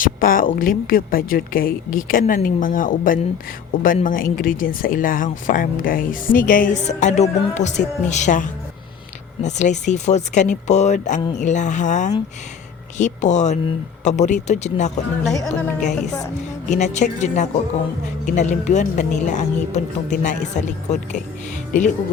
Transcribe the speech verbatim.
pa og limpyo pa jud kay gikan na ning mga uban uban mga ingredients sa ilahang farm guys. Ni guys adobong pusit ni siya. Naslay seafoods kanipod ang ilahang hipon. Paborito jud nako ning hipon guys. Gina-check jud nako kung ginalimpyuhan ba nila ang hipon kung tinai sa likod kay dili ko